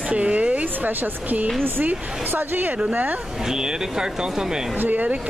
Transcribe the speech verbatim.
seis, fecha às quinze. Só dinheiro, né? Dinheiro e cartão também. Dinheiro e